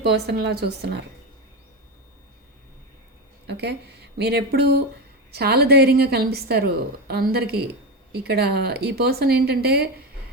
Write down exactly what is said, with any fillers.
పర్సన్లా చూస్తున్నారు. ఓకే, మీరు ఎప్పుడు చాలా ధైర్యంగా కనిపిస్తారు అందరికీ. ఇక్కడ ఈ పర్సన్ ఏంటంటే